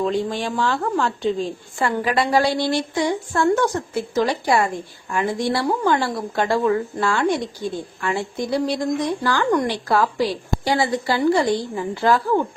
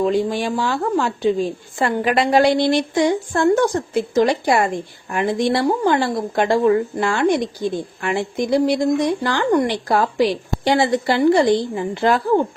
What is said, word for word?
ஒளிமயமாக மாற்றுவேன். சங்கடங்களை நினைத்து சந்தோஷத்தை துளைக்காதே. அனுதினமும் வணங்கும் கடவுள் நான் இருக்கிறேன். அனைத்திலும் இருந்து நான் உன்னை காப்பேன். எனது கண்களை நன்றாக